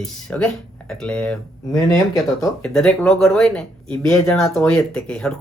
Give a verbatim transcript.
okay, એટલે મેં એમ કહેતો હતો કે દરેક વ્લોગર હોય ને એ બે જણા તો હોય જ તે કે